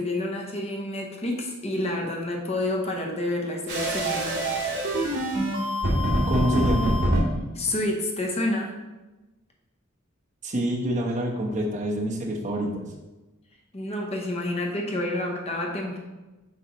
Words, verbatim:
Llega una serie en Netflix y la verdad no he podido parar de verla. Estoy ¿Cómo se llama? Suits, ¿te suena? Sí, yo ya me la vi completa, es de mis series favoritas. No, pues imagínate que voy a la octava temporada.